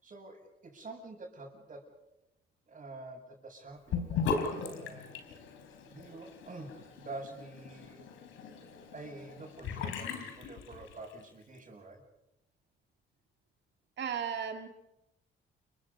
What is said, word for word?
So if something that had, that uh, that does happen, does the I don't for for a package vacation, right? Um,